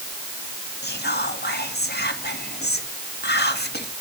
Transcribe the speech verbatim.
It always happens after